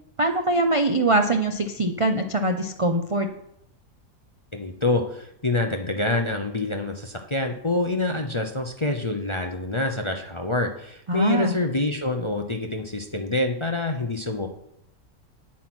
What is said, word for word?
Paano kaya maiiwasan yung siksikan at saka discomfort? Ganito, dinadagdagan ang bilang ng sasakyan o ina-adjust ng schedule lalo na sa rush hour. May Ah, reservation o ticketing system din para hindi sumo.